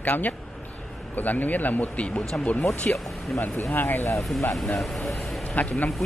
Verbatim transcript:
cao nhất có giá niêm yết là một tỷ bốn trăm bốn mươi mốt triệu, phiên bản thứ hai là phiên bản hai chấm năm Q